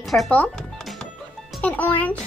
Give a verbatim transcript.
purple and orange.